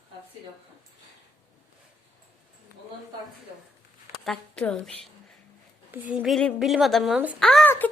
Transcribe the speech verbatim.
Taksi yok. Onların taksi yok. Taksi olmuş. Bizim bilim, bilim adamımız. Aa